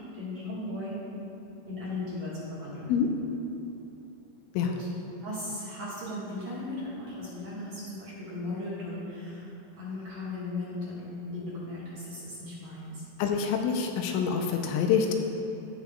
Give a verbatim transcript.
den Tomboy in einen Diva zu verwandeln. Mhm. Ja. Und was hast du dann wie lange mitgemacht? Also, wie lange hast du zum Beispiel gemodelt und wann kam der Moment, an dem du gemerkt hast: „Das ist nicht meins?“ Also, ich habe mich, äh, schon auch verteidigt.